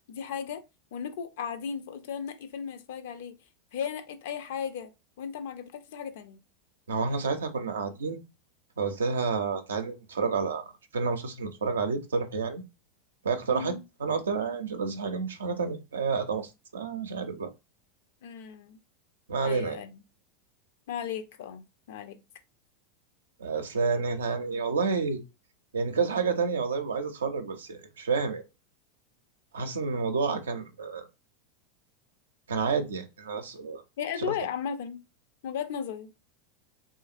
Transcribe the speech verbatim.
دي حاجه، وانكم قاعدين فقلت لها نقي فيلم نتفرج عليه فهي نقت اي حاجه وانت ما عجبتكش، دي حاجه تانية. لو احنا ساعتها كنا قاعدين فقلت لها تعالي نتفرج على، شوف لنا مسلسل نتفرج عليه، اقترح يعني. فهي اقترحت، فانا قلت لها يعني مش بس حاجه، مش حاجه تانية، فهي اتوسط، آه مش عارف بقى. امم. ما علينا ايوه يعني. ايوه. ما عليك اه ما عليك. بس يعني يعني والله، يعني كذا حاجه تانية والله ببقى عايز اتفرج، بس يعني مش فاهم يعني. حاسس ان الموضوع كان كان عادي يعني، انا بس هي مش اذواق عارف. عامه، وجهات نظري.